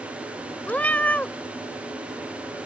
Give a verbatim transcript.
(no speech)